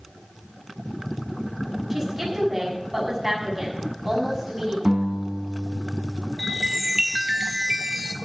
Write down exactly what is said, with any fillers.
She skipped away, but was back again, almost immediately.